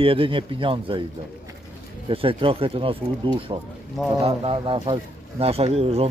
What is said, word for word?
Jedynie pieniądze idą. Jeszcze trochę to nas uduszą. No. Na, na, nasza, nasza rząd